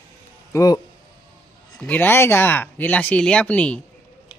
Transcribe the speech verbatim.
वो गिराएगा गिलासी ले अपनी।